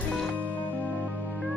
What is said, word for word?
(no speech)